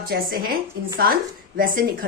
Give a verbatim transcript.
जैसे हैं इंसान वैसे निखर